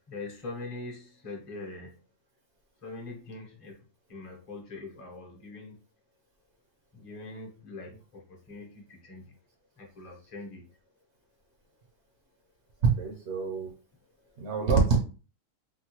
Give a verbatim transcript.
There is so many set, uh, so many things if in my culture if I was given given like opportunity to change it, I could have changed it. Okay, so I would love